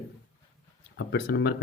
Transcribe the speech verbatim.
अब प्रश्न नंबर